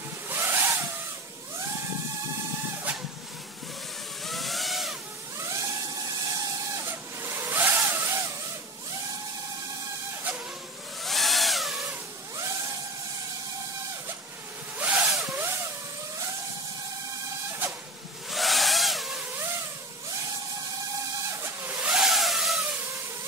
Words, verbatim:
(no speech)